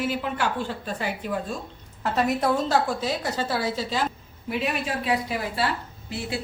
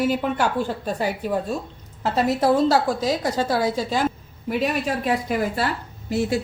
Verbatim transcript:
ने पण कापू शकता साईडची बाजू। आता मी तळून दाखवते कशा तळायच्या त्या। मीडियम याच्यावर गॅस ठेवायचा। मी इथे